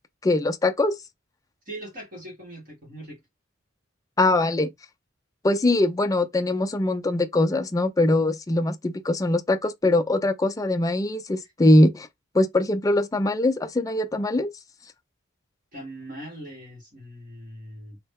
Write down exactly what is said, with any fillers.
¿Qué, los tacos? Sí, los tacos, yo he comido tacos, muy rico. Ah, vale. Pues sí, bueno, tenemos un montón de cosas, ¿no? Pero sí, lo más típico son los tacos, pero otra cosa de maíz, este, pues por ejemplo los tamales, ¿hacen allá tamales? Tamales. mm,